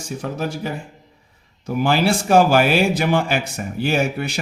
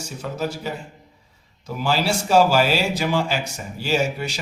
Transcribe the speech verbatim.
सिफर दर्ज करें। तो माइनस का वाई जमा एक्स है, ये है इक्वेशन